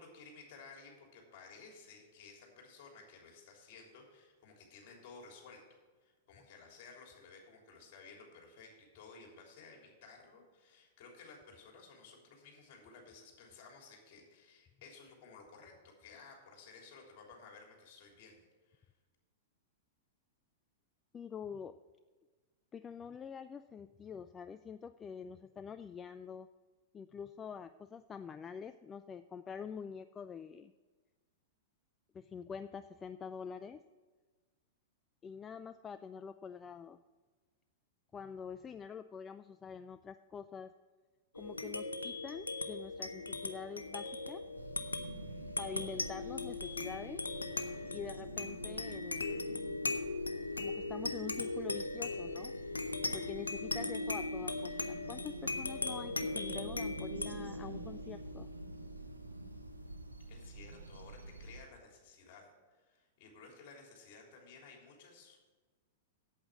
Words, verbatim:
quiere invitar a alguien porque parece que esa persona que lo está haciendo como que tiene todo resuelto, como que al hacerlo se le ve como que lo está viendo perfecto y todo, y en base a imitarlo, creo que las personas o nosotros mismos algunas veces pensamos de que eso es como lo correcto, que ah, por hacer eso los demás van a verme que estoy bien. Pero, pero no le hallo sentido, ¿sabes? Siento que nos están orillando incluso a cosas tan banales, no sé, comprar un muñeco de, de cincuenta, sesenta dólares y nada más para tenerlo colgado, cuando ese dinero lo podríamos usar en otras cosas, como que nos quitan de nuestras necesidades básicas para inventarnos necesidades y de repente el, como que estamos en un círculo vicioso, ¿no? Porque necesitas eso a toda costa. ¿Cuántas personas no hay que se endeudan por ir a, a un concierto? Es cierto, ahora te crea la necesidad. Y el problema es que la necesidad también hay muchas